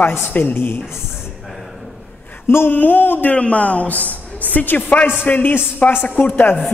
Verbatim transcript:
faz feliz. No mundo, irmãos, se te faz feliz, faça curta vida.